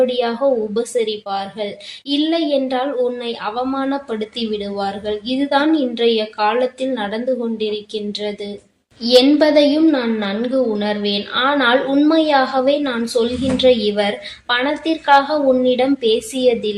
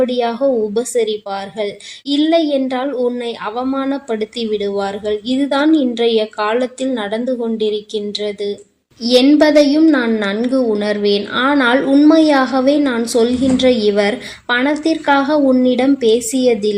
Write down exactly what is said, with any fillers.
அப்படியாக உபசரிப்பார்கள். இல்லை என்றால் உன்னை அவமானப்படுத்தி விடுவார்கள். இதுதான் இன்றைய காலத்தில் நடந்து கொண்டிருக்கின்றது என்பதையும் நான் நன்கு உணர்வேன். ஆனால் உண்மையாகவே நான் சொல்கின்ற இவர் பணத்திற்காக உன்னிடம் பேசியதில்லை.